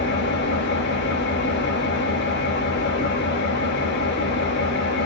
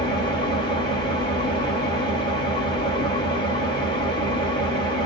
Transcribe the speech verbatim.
(no speech)